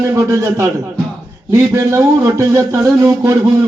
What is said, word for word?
రొట్టెలు చేస్తాడు, నీ పెళ్ళము రొట్టెలు చేస్తాడు, నువ్వు కోడి పుంజులు